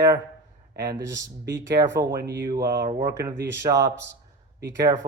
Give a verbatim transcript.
there. And just be careful when you are working at these shops. Be careful.